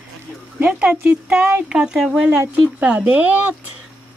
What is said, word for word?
Lève ta petite tête quand tu vois la petite Babette.